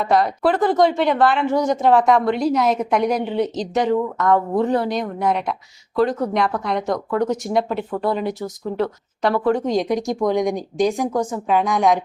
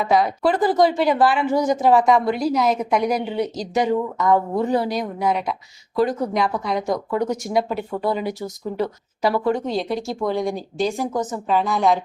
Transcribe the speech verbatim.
కొడుకును కోల్పోయిన వారం రోజుల తర్వాత మురళీ నాయక్ తల్లిదండ్రులు ఇద్దరు ఆ ఊర్లోనే ఉన్నారట. కొడుకు జ్ఞాపకాలతో కొడుకు చిన్నప్పటి ఫోటోలను చూసుకుంటూ తమ కొడుకు ఎక్కడికి పోలేదని, దేశం కోసం ప్రాణాలు